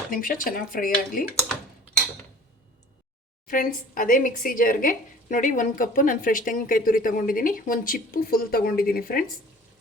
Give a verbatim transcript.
ನಿಮಿಷ ಚೆನ್ನಾಗಿ ಫ್ರೈ ಆಗಲಿ ಫ್ರೆಂಡ್ಸ್. ಅದೇ ಮಿಕ್ಸಿ ಜಾರ್ಗೆ ನೋಡಿ ಒಂದು ಕಪ್ಪು ನಾನು ಫ್ರೆಶ್ ತೆಂಗಿನಕಾಯಿ ತುರಿ ತೊಗೊಂಡಿದ್ದೀನಿ, ಒಂದು ಚಿಪ್ಪು ಫುಲ್ ತೊಗೊಂಡಿದ್ದೀನಿ ಫ್ರೆಂಡ್ಸ್.